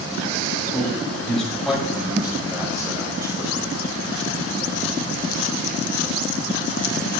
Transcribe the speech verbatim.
So it's quite common that uh,